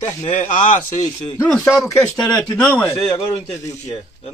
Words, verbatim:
Internet. Ah, sei, sei. Não sabe o que é estelete não, é? Sei, agora eu entendi o que é.